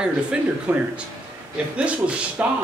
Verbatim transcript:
defender clearance. If this was stopped,